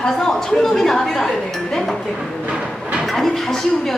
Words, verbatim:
가서 청록이 나왔다. 네? 아니 다시 우려.